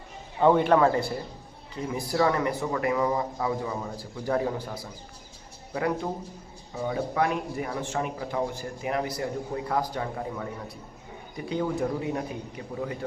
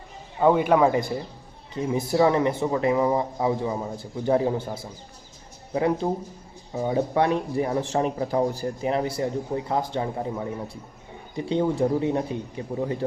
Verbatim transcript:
આવું એટલા માટે છે કે મિસ્ર અને મેસોપોટેમિયામાં આવું જોવા મળે છે પૂજારીઓનું શાસન, પરંતુ હડપ્પાની જે અનુષ્ઠાનિક પ્રથાઓ છે તેના વિશે હજુ કોઈ ખાસ જાણકારી મળી નથી. તેથી એવું જરૂરી નથી કે પુરોહિતો